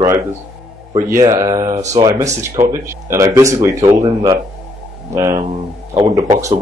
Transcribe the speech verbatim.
subscribers. But yeah, uh, so I messaged Cottage and I basically told him that um, I wanted to box the